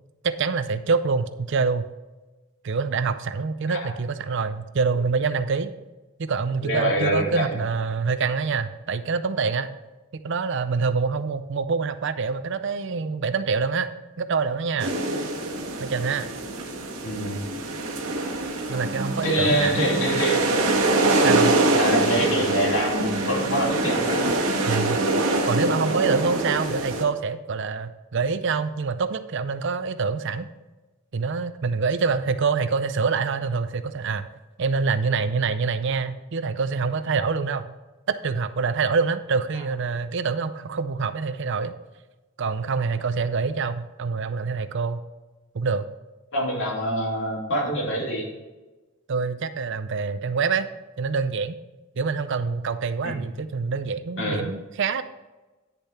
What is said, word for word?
chắc chắn là sẽ chốt luôn, chơi luôn, kiểu đã học sẵn kiến thức này kia có sẵn rồi, chơi luôn thì mới dám đăng ký. Chứ còn ông chưa có chưa có kế hoạch là hơi căng đó nha, tại vì cái đó tốn tiền á. Cái đó là bình thường một không một, một môn mình học ba triệu mà cái đó tới bảy tám triệu luôn á, gấp đôi lần đó nha, phải chừng á. Ừ. Nên là cái không có ý tưởng nha. Còn nếu mà không có ý tưởng không sao, thì thầy cô sẽ gọi là gợi ý cho ông, nhưng mà tốt nhất thì ông nên có ý tưởng sẵn, thì nó mình gợi ý cho thầy cô, thầy cô sẽ sửa lại thôi. Thường thường thầy cô sẽ à em nên làm như này như này như này nha, chứ thầy cô sẽ không có thay đổi luôn đâu. Ít trường hợp gọi là thay đổi luôn lắm, trừ khi là cái ý tưởng không không phù hợp với thầy thay đổi, còn không thì thầy cô sẽ gợi ý cho ông, ông rồi ông làm theo thầy cô cũng được. Ông mình làm khoa công nghiệp về cái gì? Tôi chắc là làm về trang web ấy, cho nó đơn giản, kiểu mình không cần cầu kỳ quá làm gì, chứ đơn giản, điểm khá